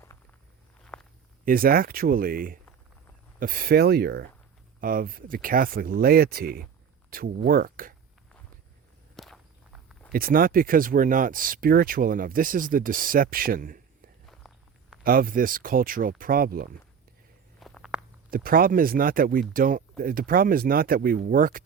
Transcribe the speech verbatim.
is actually a failure of the Catholic laity to work. It's not because we're not spiritual enough. This is the deception of this cultural problem. The problem is not that we don't, the problem is not that we work